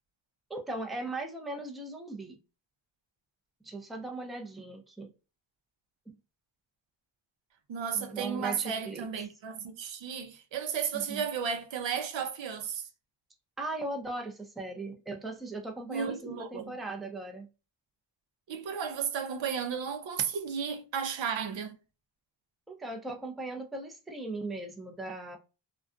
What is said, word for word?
Então, é mais ou menos de zumbi. Deixa eu só dar uma olhadinha aqui Nossa, tem no uma série também que Netflix. eu assisti. Eu não sei se você Uhum. já viu, é The Last of Us. Ah, eu adoro essa série. Eu tô assistindo, eu tô acompanhando a Muito segunda boa. temporada agora. E por onde você está acompanhando? Eu não consegui achar ainda. Então, eu tô acompanhando pelo streaming mesmo, da